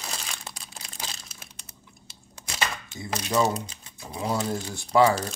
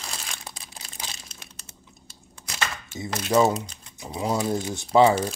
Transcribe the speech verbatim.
Even though one is expired,